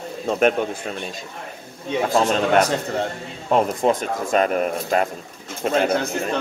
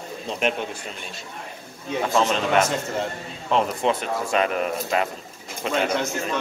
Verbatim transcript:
No, bedbug extermination. Yeah, I found it in the bathroom. Oh, the faucet beside the bathroom. You put right, that up.